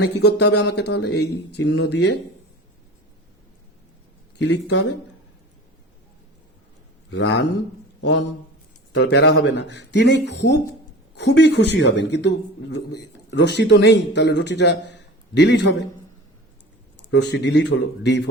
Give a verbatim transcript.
কি করতে হবে আমাকে? তাহলে এই চিহ্ন দিয়ে কি লিখতে হবে? Run on. তাহলে প্যারা হবে না। তিনি খুব খুবই খুশি হবেন, কিন্তু রশ্মি তো নেই, তাহলে রশ্মিটা ডিলিট হবে। রশ্মি ডিলিট হলো, ডি